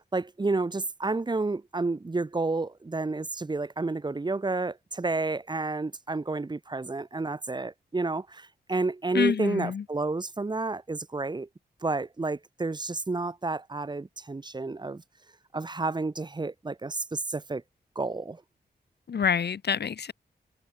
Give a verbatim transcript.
Like, you know, just I'm going um, your goal then is to be like, "I'm gonna go to yoga today, and I'm going to be present, and that's it," you know? And anything that Mhm. flows from that is great, but, like, there's just not that added tension of of having to hit, like, a specific goal. Right, that makes sense.